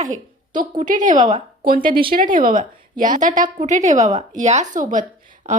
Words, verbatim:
आहे तो कुठे ठेवावा, कोणत्या दिशेला ठेवावा, याचा टाक कुठे ठेवावा, यासोबत